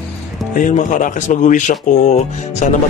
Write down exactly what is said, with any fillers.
Ayun mga karakas, mag-wish ako. Sana